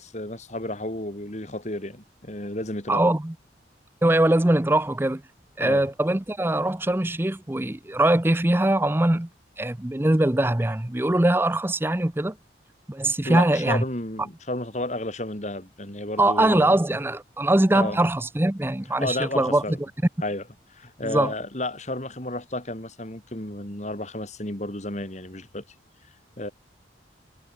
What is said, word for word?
بس ناس صحابي راحوا بيقولوا لي خطير يعني، آه، لازم يتراح. اه ايوه ايوه لازم نتراح وكده. اه. آه طب انت رحت شرم الشيخ ورايك ايه فيها عموما؟ آه بالنسبه لدهب يعني بيقولوا لها ارخص يعني وكده، بس لا فيها يعني. شرم شرم تعتبر اغلى شويه من دهب لان هي اه برضو. اغلى قصدي، انا انا قصدي دهب اه. ارخص، فاهم يعني؟ اه معلش دهب ارخص اتلخبطت فعلا. شوية. ايوه. بالظبط. آه لا شرم اخر مره رحتها كان مثلا ممكن من اربع خمس سنين برضو زمان يعني مش دلوقتي.